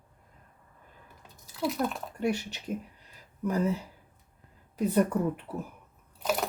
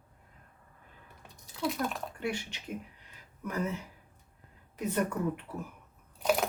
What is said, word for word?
Отак кришечки в мене під закрутку.